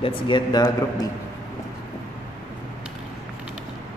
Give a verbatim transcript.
Let's get the group D.